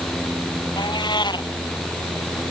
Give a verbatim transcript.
(no speech)